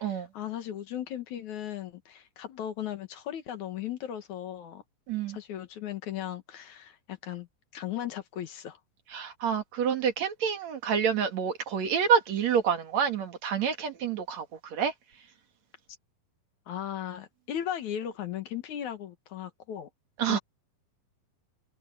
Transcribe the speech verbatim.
어. 아, 사실 우중 캠핑은 갔다 오고 나면 처리가 너무 힘들어서 음. 사실 요즘엔 그냥 약간 강만 잡고 있어. 아, 그런데 캠핑 가려면 뭐 거의 일 박 이 일로 가는 거야? 아니면 뭐 당일 캠핑도 가고 그래? 아, 일 박 이 일로 가면 캠핑이라고 보통 하고